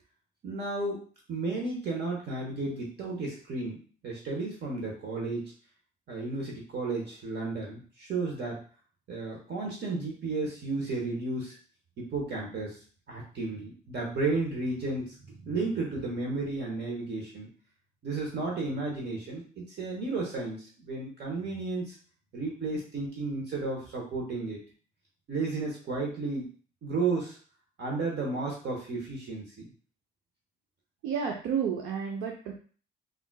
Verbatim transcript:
Now, many cannot navigate without a screen. The studies from the college, uh, University College London, shows that the constant G P S use a reduce hippocampus actively, the brain regions linked to the memory and navigation. This is not a imagination; it's a neuroscience. When convenience replaces thinking instead of supporting it, laziness quietly grows under the mask of efficiency. Yeah, true. And but